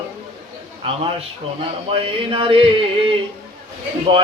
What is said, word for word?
আমার সোনার ময়না রে।